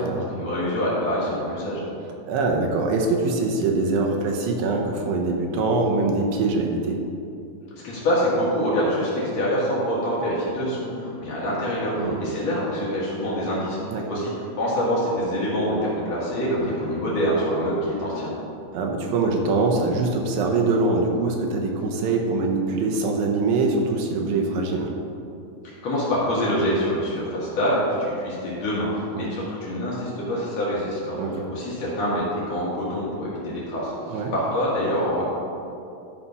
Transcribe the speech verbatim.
Ah, d'accord. Est-ce que tu sais s'il y a des erreurs classiques, hein, que font les débutants ou même des pièges à éviter? Ce qu'il se passe, c'est que beaucoup regardent juste l'extérieur sans pour autant vérifier dessous ou bien à l'intérieur. Et Mmh, c'est là où se cachent souvent des indices. d'accord. Aussi, pense à voir si des éléments ont été remplacés, un débris moderne sur un meuble qui est ancien. Ah, bah, tu vois, moi j'ai tendance à juste observer de loin. Du coup, est-ce que tu as des conseils pour manipuler sans abîmer, surtout si l'objet est fragile? Commence par poser l'objet sur une surface stable, puis tu utilises tes deux mains. Mais surtout, tu n'insistes pas si ça résiste pas. Ok. Aussi, certains mettent des gants en coton pour éviter des traces. Ouais. Parfois, d'ailleurs,